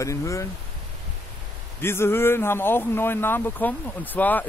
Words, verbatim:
Bei den Höhlen. Diese Höhlen haben auch einen neuen Namen bekommen, und zwar